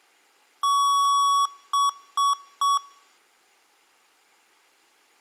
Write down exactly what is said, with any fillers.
(no speech)